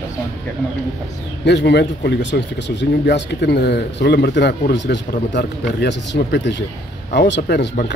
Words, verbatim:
Neste momento, a coligação fica sozinho. Um bias que tem, se não lembrar, tem a cor de residência parlamentar que P R S, é uma P T G. A onça apenas bancada.